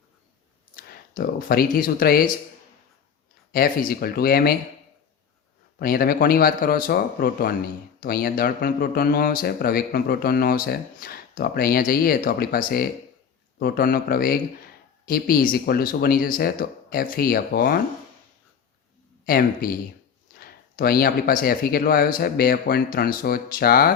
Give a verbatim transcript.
તો ફરીથી સૂત્ર એ જ એફ ઇઝ ઇક્વલ ટુ એમ એ, પણ અહીંયા તમે કોની વાત કરો છો? પ્રોટોનની. તો અહીંયા દળ પણ પ્રોટોનનો આવશે, પ્રવેગ પણ પ્રોટોનનો આવશે. તો આપણે અહીંયા જઈએ તો આપણી પાસે પ્રોટોનનો પ્રવેગ એપી ઇઝ ઇક્વલ ટુ શું બની જશે? તો એફઈ અપોન એમપી. તો અહીંયા આપણી પાસે એફઈ કેટલો આવ્યો છે? બે પોઈન્ટ ત્રણસો ચાર